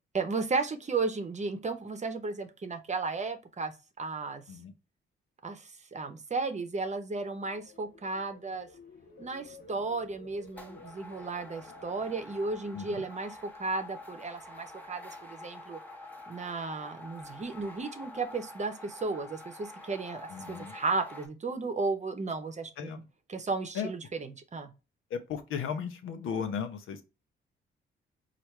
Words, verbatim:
Eh, você acha que hoje em dia então, você acha, por exemplo, que naquela época as as Uhum. as a séries, elas eram mais focadas na história mesmo, no desenrolar da história, e hoje em dia ela é Uhum. mais focada por elas são mais focadas, por exemplo, na nos ri no ritmo que a pes das pessoas, as pessoas que querem essas coisas Uhum. rápidas e tudo, ou vo não, você acha É, que que é só um é estilo diferente? Hã. é porque realmente mudou, né, não sei se